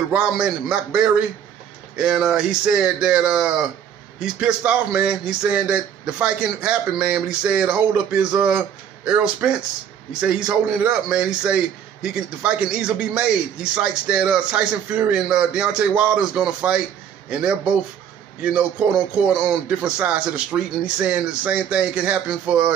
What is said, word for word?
Robin McBerry, and uh, he said that uh, he's pissed off, man. He's saying that the fight can happen, man, but he said the holdup is uh, Errol Spence. He said he's holding it up, man. He say he can the fight can easily be made. He cites that uh, Tyson Fury and uh, Deontay Wilder is gonna fight, and they're both, you know, quote unquote, on different sides of the street. And he's saying the same thing can happen for